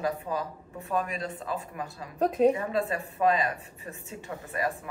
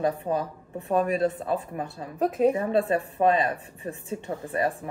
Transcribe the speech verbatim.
davor, bevor wir das aufgemacht haben. Wirklich? Wir haben das ja vorher fürs TikTok das erste Mal